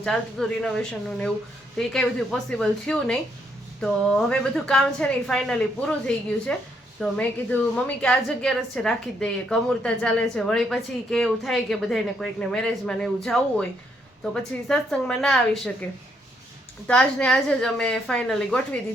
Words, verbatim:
ચાલતું હતું રિનોવેશનનું ને એવું, તો એ કાંઈ બધું પોસિબલ થયું નહીં. તો હવે બધું કામ છે ને એ ફાઇનલી પૂરું થઈ ગયું છે. તો મેં કીધું મમ્મી કે આ જગ્યા જ છે રાખી જ દઈએ, કમુરતા ચાલે છે. વળી પછી કે એવું થાય કે બધાને કોઈકને મેરેજમાં ને એવું જવું હોય તો પછી સત્સંગમાં ના આવી શકે. તો આજને આજે જ અમે ફાઇનલી ગોઠવી દીધું.